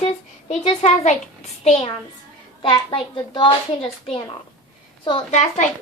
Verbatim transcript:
just they just have like stands that like the dolls can just stand on. So that's like